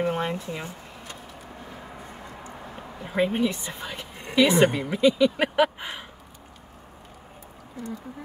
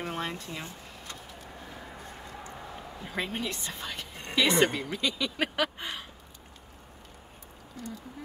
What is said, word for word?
I'm even lying to you. Raymond used to fucking, he used to be mean. Mm-hmm.